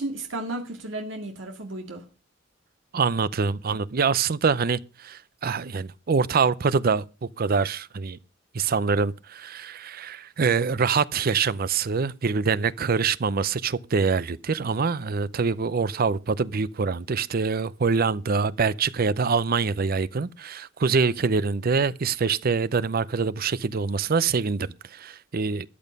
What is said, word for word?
için İskandinav kültürlerinin en iyi tarafı buydu. Anladım, anladım. Ya aslında hani ah, yani Orta Avrupa'da da bu kadar hani insanların e, rahat yaşaması, birbirlerine karışmaması çok değerlidir. Ama e, tabii bu Orta Avrupa'da büyük oranda işte Hollanda, Belçika ya da Almanya'da yaygın. Kuzey ülkelerinde, İsveç'te, Danimarka'da da bu şekilde olmasına sevindim. E,